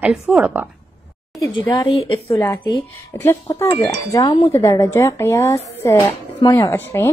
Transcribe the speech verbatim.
ألف وربع. الجداري الثلاثي ثلاث قطع بأحجام متدرجة قياس ثمانية وعشرين